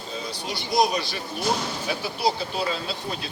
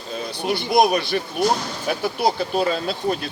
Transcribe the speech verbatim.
Службовое житло – это то, которое находится